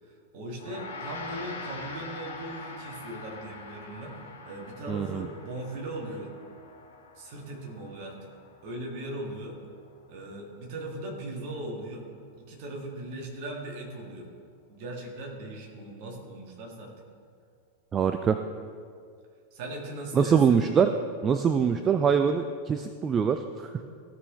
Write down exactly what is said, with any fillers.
O işte tam böyle kaburganın olduğu yeri kesiyorlar diye biliyorum ben. Ee, bir tarafı Hı. bonfile oluyor. Sırt eti mi oluyor artık? Öyle bir yer oluyor. Ee, bir tarafı da pirzola oluyor. İki tarafı birleştiren bir et oluyor. Gerçekten değişik. Bunu nasıl bulmuşlarsa artık. Harika. Sen eti nasıl Nasıl yedin? bulmuşlar? Nasıl bulmuşlar? Hayvanı kesip buluyorlar.